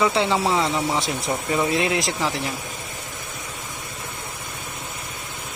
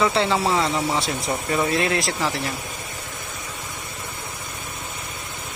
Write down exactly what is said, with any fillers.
tayo ng mga, ng mga sensor, pero i-reset natin yan.